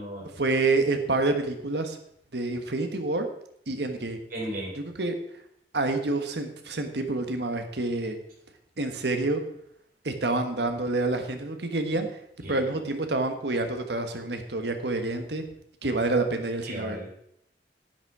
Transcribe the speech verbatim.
fue el par de películas de Infinity War y Endgame. Endgame. Yo creo que ahí yo sentí por última vez que en serio estaban dándole a la gente lo que querían, y pero al mismo tiempo estaban cuidando de tratar de hacer una historia coherente que valga la pena ir al cine a ver.